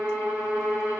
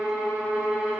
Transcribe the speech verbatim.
(no speech)